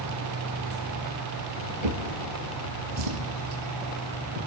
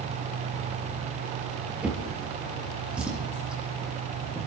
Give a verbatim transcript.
(no speech)